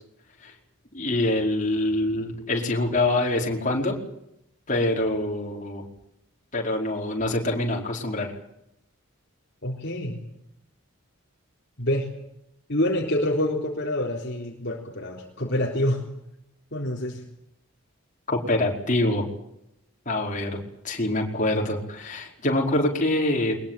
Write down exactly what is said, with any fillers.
Y él, él sí jugaba de vez en cuando, pero, pero no, no se terminó de acostumbrar. Ok, ve. Y bueno, ¿y qué otro juego cooperador así? Bueno, cooperador, cooperativo conoces? Cooperativo. A ver, sí me acuerdo. Yo me acuerdo que